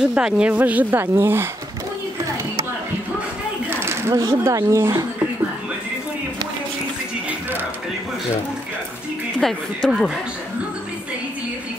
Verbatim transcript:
Ожидание, в ожидании. В ожидании. Дай в трубу.